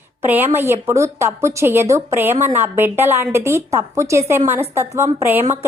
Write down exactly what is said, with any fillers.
ప్రేమ ఎప్పుడూ తప్పు చెయ్యదు. ప్రేమ నా బిడ్డ లాంటిది. తప్పు చేసే మనస్తత్వం ప్రేమకు